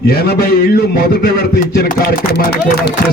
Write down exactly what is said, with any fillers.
ఎనభై ఇళ్లు మొదట విడత ఇచ్చిన కార్యక్రమాన్ని కూడా